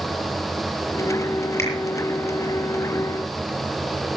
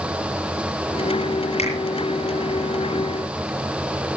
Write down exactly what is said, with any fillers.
(no speech)